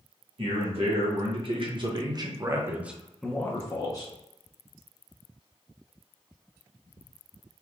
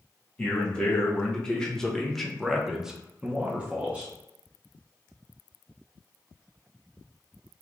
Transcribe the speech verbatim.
Here and there were indications of ancient rapids and waterfalls.